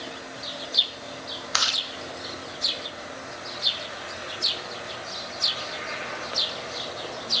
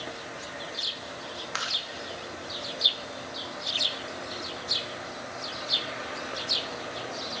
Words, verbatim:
(no speech)